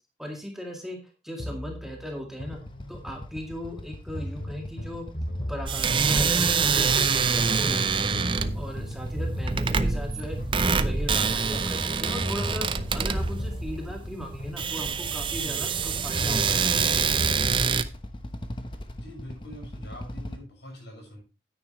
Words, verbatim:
और इसी तरह से जब संबंध बेहतर होते हैं ना, तो आपकी जो एक यूँ कहें कि जो पराकाष्ठा है वो बेहतर बन जाती है। और साथ ही साथ मैनेजर के साथ जो है करियर बनाना आप कर सकते हैं और थोड़ा-सा अगर आप उनसे फीडबैक भी माँगेंगे ना, तो आपको काफ़ी ज़्यादा तो फ़ायदा होगा इससे। जी, बिल्कुल, जो सुझाव दिए मुझे बहुत अच्छा लगा सुन